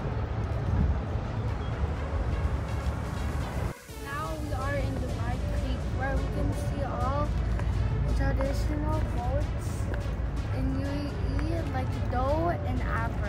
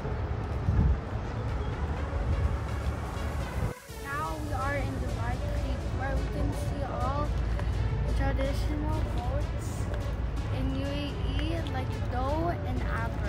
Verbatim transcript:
Now we are in Dubai Creek, where we can see all the traditional boats in U A E, like Doe and Abra.